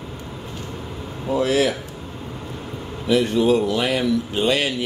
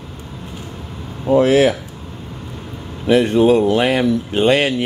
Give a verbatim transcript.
Oh yeah, there's a little lamb, lanyard.